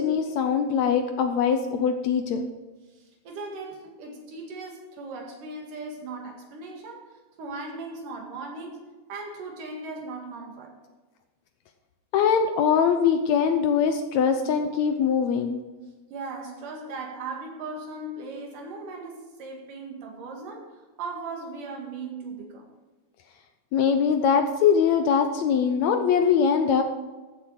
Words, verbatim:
Me sound like a wise old teacher. Isn't it? It teaches through experiences, not explanation, through endings, not warnings, and through changes, not comfort. And all we can do is trust and keep moving. Yes, trust that every person, place, and moment is shaping the version of us we are meant to become. Maybe that's the real destiny, not where we end up.